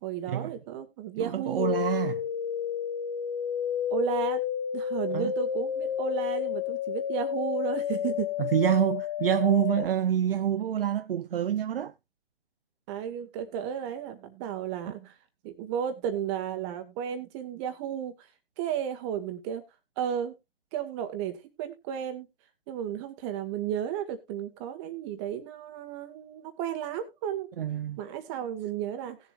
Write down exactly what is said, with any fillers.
Hồi đó thì có bằng Lúc đó có Yahoo. Ola. Ola, hình như Ờ, tôi cũng không biết Ola nhưng mà tôi chỉ biết Yahoo thôi. thì Yahoo Yahoo với ờ, thì Yahoo với Ola nó cùng thời với nhau đó. À, cỡ cỡ đấy là bắt đầu là chị vô tình là là quen trên Yahoo. Cái hồi mình kêu ờ cái ông nội này thấy quen quen, nhưng mà mình không thể nào mình nhớ ra được mình có cái gì đấy nó nó, nó quen lắm. Ừ. Mãi sau rồi mình nhớ là